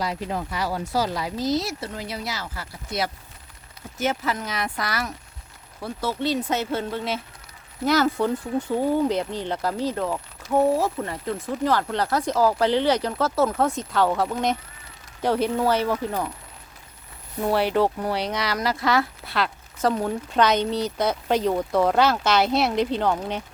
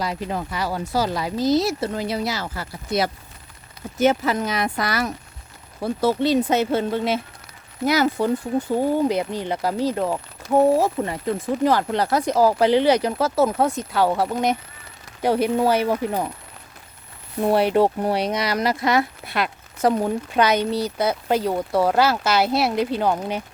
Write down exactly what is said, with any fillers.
ลายพี่น้องขาอ่อนซ่อนหลายมีตัวหน่วยยาวๆค่ะกระเจี๊ยบกระเจี๊ยบพันงาช้างฝนตกลิ้นใส่เพลินเบิ่งเนี่ยย่ามฝนสูงๆแบบนี้แล้วก็มีดอกโถพุ่นน่ะจนสุดยอดพุ่นละเขาสิออกไปเรื่อยๆจนก็ต้นเขาสิเถาค่ะเบิ่งเนี่ยเจ้าเห็นหน่วยบ่พี่น้องหน่วยดกหน่วยงามนะคะผักสมุนไพรมีประโยชน์ต่อร่างกายแห้งได้พี่น้องเนี่ย